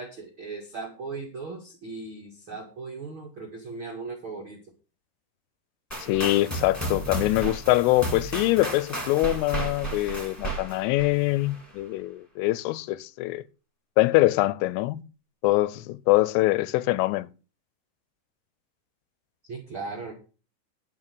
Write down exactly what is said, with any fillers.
H, eh, Sad Boy dos y Sad Boy uno creo que son mis álbumes favoritos. Sí, exacto. También me gusta algo, pues sí, de Peso Pluma, de Natanael, de, de esos. Este, está interesante, ¿no? Todo, todo ese, ese fenómeno. Sí, claro.